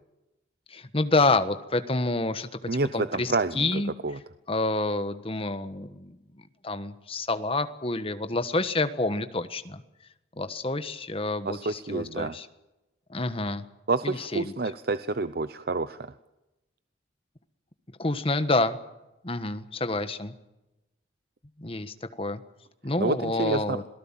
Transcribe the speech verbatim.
Ну да, вот поэтому что-то по типу Нет в там этом праздника трески, какого-то. э, думаю, м, там салаку или вот лосося я помню точно. Лосось, э, Лосось балтийский есть, да. лосось. Мгм. Или Лосось вкусная, сельдь. кстати, рыба, очень хорошая. Вкусное, да. Мгм. Согласен. Есть такое. Ну Ну, вот интересно. о